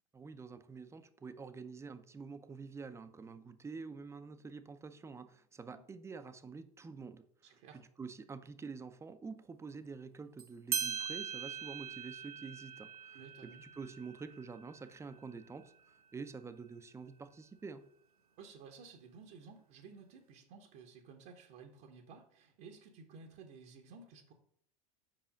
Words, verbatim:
Alors oui, dans un premier temps, tu pourrais organiser un petit moment convivial, hein, comme un goûter ou même un atelier plantation, hein. Ça va aider à rassembler tout le monde. C'est Puis tu clair. peux aussi impliquer les enfants ou proposer des récoltes de légumes frais, ça va souvent motiver ceux qui hésitent, hein. Tu Et puis m'étonnes. tu peux aussi montrer que le jardin, ça crée un coin détente et ça va donner aussi envie de participer, hein. Ouais, c'est vrai, ça, c'est des bons exemples. Je vais y noter, puis je pense que c'est comme ça que je ferai le premier pas. Et est-ce que tu connaîtrais des exemples que je pourrais